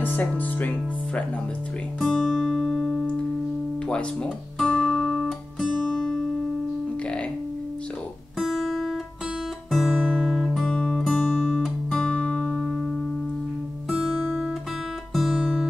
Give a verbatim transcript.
the second string, fret number three. Twice more. Okay, so